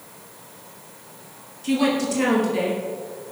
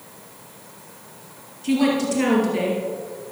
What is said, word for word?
She went to town today.